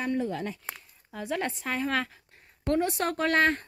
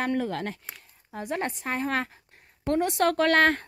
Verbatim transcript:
cam lửa này, à, rất là sai hoa. Phụ nữ sô cô la